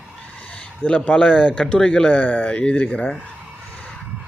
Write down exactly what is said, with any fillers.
இதில் பல கட்டுரைகளை எழுதியிருக்கிறேன்.